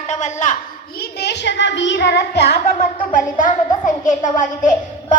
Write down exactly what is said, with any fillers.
ಆಟವಲ್ಲ, ಈ ದೇಶದ ವೀರರ ತ್ಯಾಗ ಮತ್ತು ಬಲಿದಾನದ ಸಂಕೇತವಾಗಿದೆ.